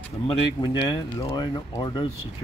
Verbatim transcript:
Number एक म्हणजे law and order situation.